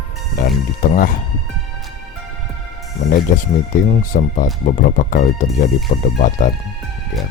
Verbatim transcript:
Dan di tengah managers meeting sempat beberapa kali terjadi perdebatan